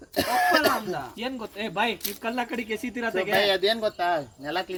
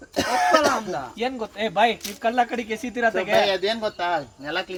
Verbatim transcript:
ಏನ್ ಗೊತ್ತ ಏ ಬಾಯ್ ಕಲ್ಲ ಕಡಿಕೆ ಎಸಿತೀರಾ ಅದೇನ್ ಗೊತ್ತಾ ನೆಲ